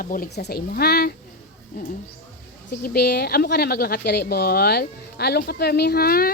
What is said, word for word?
bulig sa sa imo ha. Mm -mm. Sige be, amo ka na maglakat ka rin bol. Along ka permi ha.